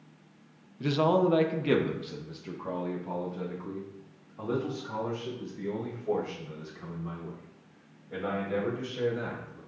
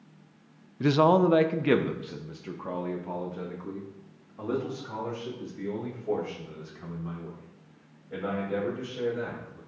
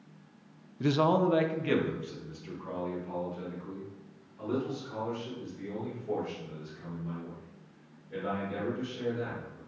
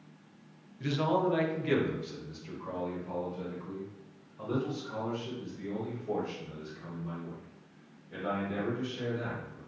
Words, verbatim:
"It is all that I can give them," said Mister Crawley apologetically. "A little scholarship is the only fortune that has come in my way, and I endeavor to share that with them.